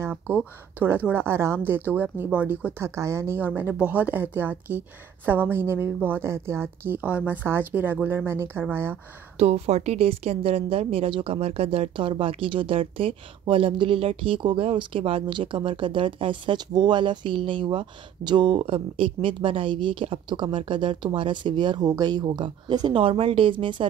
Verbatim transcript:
आपको थोड़ा थोड़ा आराम देते हुए अपनी बॉडी को थकाया नहीं। और मैंने बहुत एहतियात की, सवा महीने में भी बहुत एहतियात की और मसाज भी रेगुलर मैंने करवाया। तो चालीस डेज़ के अंदर अंदर मेरा जो कमर का दर्द था और बाकी जो दर्द थे वो अल्हम्दुलिल्लाह ठीक हो गए। और उसके बाद मुझे कमर का दर्द एज सच वो वाला फ़ील नहीं हुआ जो एक मिथ बनाई हुई है कि अब तो कमर का दर्द तुम्हारा सिवियर होगा ही होगा। जैसे नॉर्मल डेज़ में सर